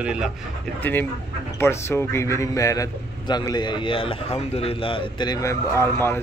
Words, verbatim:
इतनी बरसों की मेरी मेहनत रंग ले आई है अल्हम्दुलिल्लाह। इतने मैं आलमान